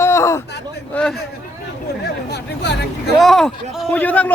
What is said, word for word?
โอ้โหอยู่ทาง